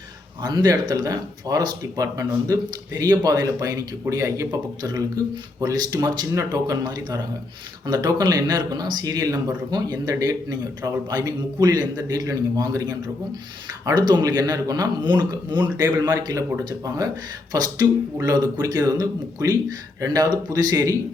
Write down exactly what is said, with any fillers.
அந்த இடத்துல தான் ஃபாரஸ்ட் டிபார்ட்மெண்ட் வந்து பெரிய பாதையில் பயணிக்கக்கூடிய ஐயப்ப பக்தர்களுக்கு ஒரு லிஸ்ட்டு மாதிரி சின்ன டோக்கன் மாதிரி தராங்க. அந்த டோக்கனில் என்ன இருக்குன்னா சீரியல் நம்பர் இருக்கும், எந்த டேட் நீங்கள் ட்ராவல் ஐ மீன் முக்கூலியில் எந்த டேட்டில் நீங்கள் வாங்குறீங்கன்னு இருக்கும். அடுத்து உங்களுக்கு என்ன இருக்குன்னா மூணு மூணு டேபிள் மாதிரி கீழே போட்டு வச்சுருப்பாங்க. ஃபஸ்ட்டு உள்ளது குறிக்கிறது வந்து முக்குழி, ரெண்டாவது புதுச்சேரி,